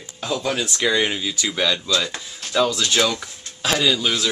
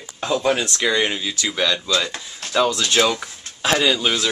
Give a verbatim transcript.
I hope I didn't scare any of you too bad, but that was a joke. I didn't lose her.